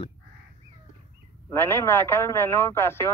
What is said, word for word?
नहीं नहीं मैं आख्या मैनू पैसे